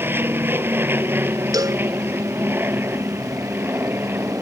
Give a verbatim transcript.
(no speech)